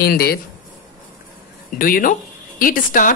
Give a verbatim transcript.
in there. Do you know? It starts